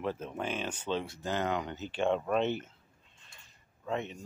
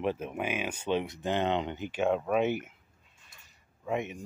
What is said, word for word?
but the land slopes down, and he got right, right in